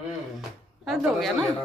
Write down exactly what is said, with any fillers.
हम्म हो गया ना।